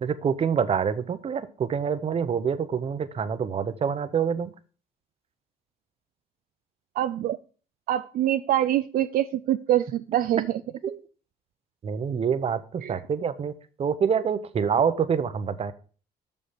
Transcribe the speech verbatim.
जैसे कुकिंग बता रहे थे तुम, तो यार कुकिंग अगर तुम्हारी हॉबी है तो कुकिंग के खाना तो बहुत अच्छा बनाते होगे तुम। अब अपनी तारीफ कोई कैसे खुद कर सकता है? नहीं नहीं, ये बात तो सच है कि अपनी, तो फिर यार कहीं खिलाओ तो फिर हम बताएं।